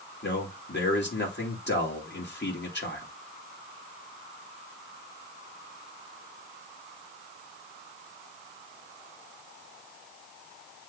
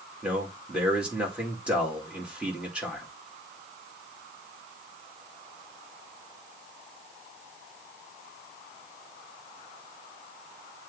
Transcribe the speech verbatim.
No, there is nothing dull in feeding a child.